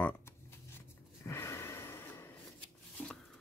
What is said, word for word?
want